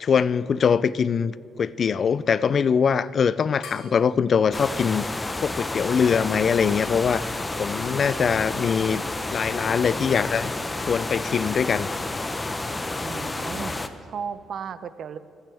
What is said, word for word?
ชวนคุณโจไปกินก๋วยเตี๋ยว แต่ก็ไม่รู้ว่า เอ่อ ต้องมาถามก่อนว่า คุณโจอะชอบกินพวกก๋วยเตี๋ยวเรือไหม? อะไรอย่างเงี้ย เพราะว่าผมน่าจะมีหลายร้านเลยที่อยากจะชวนไปชิมด้วยกัน อ๋อ ชอบมากก๋วยเตี๋ยวเรือ